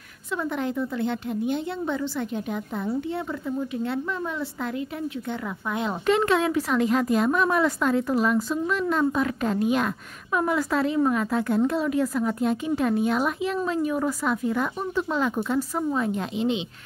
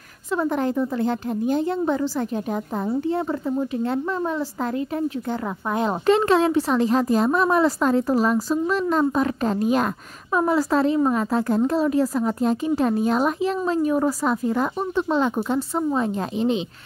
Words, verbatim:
Sementara itu terlihat Dania yang baru saja datang, dia bertemu dengan Mama Lestari dan juga Rafael. Dan kalian bisa lihat ya, Mama Lestari itu langsung menampar Dania. Mama Lestari mengatakan kalau dia sangat yakin Dania lah yang menyuruh Safira untuk melakukan semuanya ini.